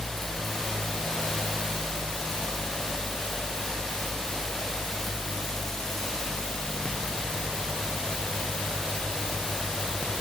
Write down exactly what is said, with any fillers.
(no speech)